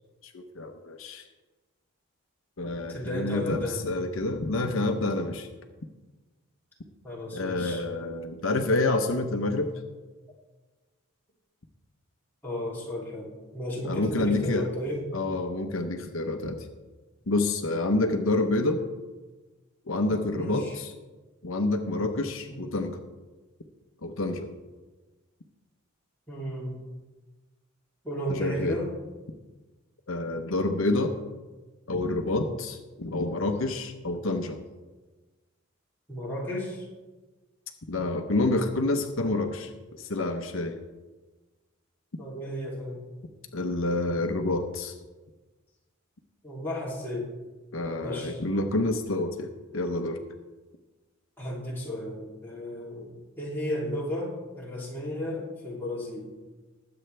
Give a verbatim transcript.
شوف يا عم ماشي. تبدأ أنت ولا نبدأ أبدأ بس أنا؟ آه، كده. لا خلينا نبدأ أنا ماشي. خلاص ماشي. آه، أنت عارف إيه هي عاصمة المغرب؟ اه سؤال حلو، ماشي أنا ممكن ممكن تديني اختيارات أديك. طيب. آه ممكن أديك اختيارات عادي. بص، آه، عندك الدار البيضاء، وعندك الرباط، ماشي. وعندك مراكش وطنجة أو طنجة. مم. قولهم أنت تاني شايف إيه؟ كده. آه، الدار البيضاء، أو الرباط، أو مراكش أو طنجة. مراكش. لا، كلهم بيخ... كل الناس اختار مراكش، بس لا مش هي. طب ايه هي طيب؟ ال- الرباط. والله حسيت. آه ماشي. كل كل الناس اتلخبط فيها. يلا دورك. هديك سؤال، آه، ايه هي اللغة الرسمية في البرازيل؟